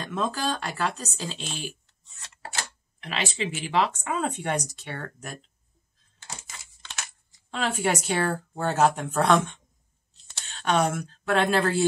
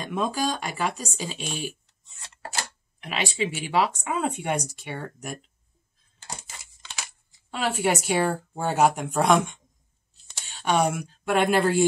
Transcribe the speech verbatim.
Mocha, I got this in a an ice cream beauty box. I don't know if you guys care that, I don't know if you guys care where I got them from, um, but I've never used